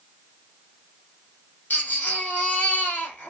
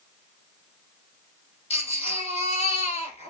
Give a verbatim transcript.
(no speech)